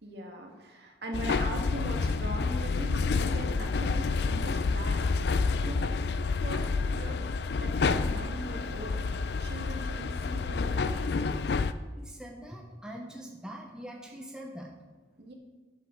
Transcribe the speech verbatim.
Yeah. And when I asked her what's wrong with it, she said He said that I'm just bad. He actually said that. yeah,